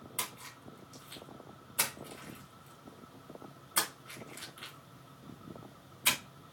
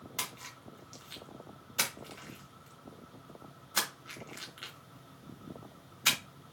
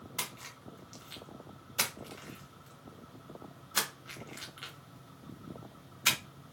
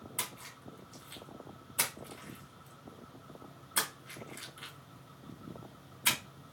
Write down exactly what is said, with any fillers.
(no speech)